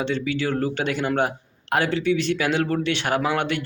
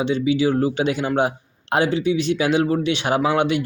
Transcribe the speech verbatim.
আমাদের ভিডিওর লুকটা দেখেন, আমরা আরএফএল পিভিসি প্যানেল বোর্ড দিয়ে সারা বাংলাদেশ